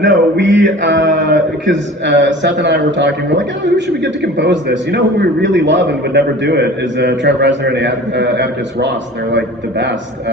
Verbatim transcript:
No, we, because uh, uh, Seth and I were talking, we're like, oh, who should we get to compose this? You know who we really love and would never do it is uh, Trent Reznor and uh, Atticus Ross. They're like the best. Uh,